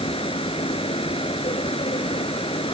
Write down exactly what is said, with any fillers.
(no speech)